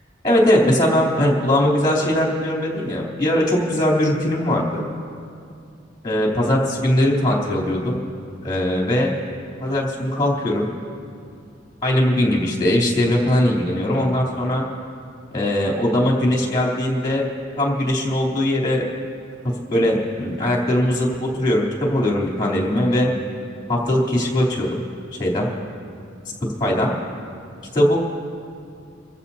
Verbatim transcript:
Evet, evet, mesela ben hani kulağıma güzel şeyler dinliyorum dedim ya. Bir ara çok güzel bir rutinim vardı. Ee, pazartesi günleri tatil alıyordum. Ee, ve pazartesi günü kalkıyorum. Aynı bugün gibi işte ev işleriyle falan ilgileniyorum. Ondan sonra e, odama güneş geldiğinde tam güneşin olduğu yere hafif böyle hmm, ayaklarımı uzatıp oturuyorum. Kitap alıyorum bir tane elime ve haftalık keşif açıyorum şeyden, Spotify'dan. Kitabı